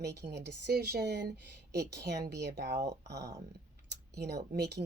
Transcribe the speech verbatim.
making a decision. It can be about, um, you know, making